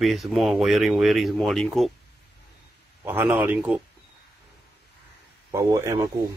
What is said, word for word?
Space semua, wiring-wiring semua lingkup. Wahana lingkup power amp aku.